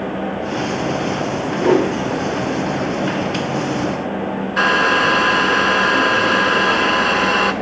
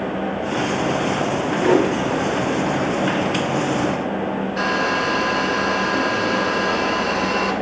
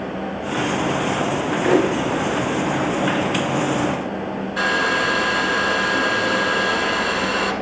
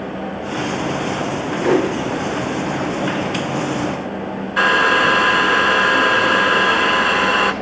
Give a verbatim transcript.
(no speech)